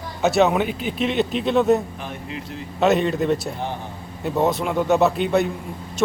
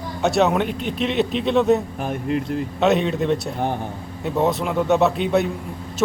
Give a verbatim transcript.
ਅੱਛਾ ਹੁਣ ਇੱਕੀ ਇੱਕੀ ਕਿਲੋ ਤੇ ਹਾਂ ਹੀਟ 'ਚ ਵੀ ਨਾਲੇ ਹੀਟ ਦੇ ਵਿੱਚ ਹਾਂ ਹਾਂ ਨਹੀਂ ਬਹੁਤ ਸੋਹਣਾ ਦੁੱਧ ਆ। ਬਾਕੀ ਭਾਈ